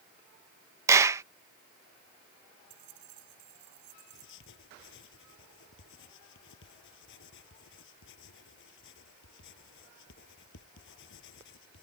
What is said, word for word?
(no speech)